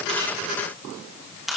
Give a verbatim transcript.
(no speech)